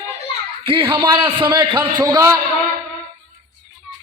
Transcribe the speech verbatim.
कि हमारा समय खर्च होगा